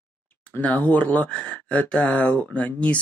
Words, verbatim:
на горло та низ